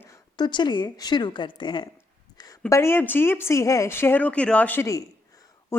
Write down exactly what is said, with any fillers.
तो चलिए शुरू करते हैं। बड़ी अजीब सी है शहरों की रोशनी,